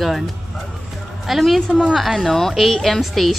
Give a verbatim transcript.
Alam mo yun sa mga ano, A M station.